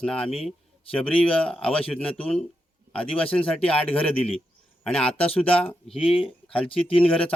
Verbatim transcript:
आम्ही शबरी आवास योजनेतून आदिवासींसाठी आठ घरं दिली आणि आतासुद्धा ही खालची तीन घरं